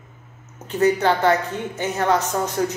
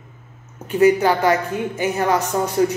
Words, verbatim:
O que veio tratar aqui é em relação ao seu